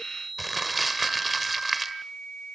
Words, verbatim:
(no speech)